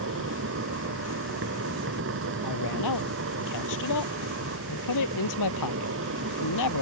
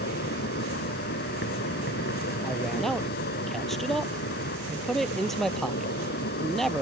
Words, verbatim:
I ran out, catched it up, and put it into my pocket. Never